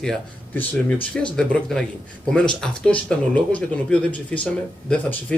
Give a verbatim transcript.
της μειοψηφίας δεν πρόκειται να γίνει. Επομένως, αυτός ήταν ο λόγος για τον οποίο δεν ψηφίσαμε, δεν θα ψηφίσαμε.